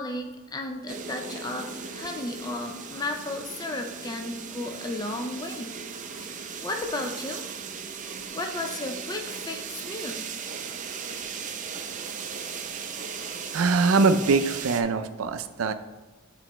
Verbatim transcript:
garlic, and a touch of honey or maple syrup can go a long way. What about you? What was your quick fix meal? I'm a big fan of pasta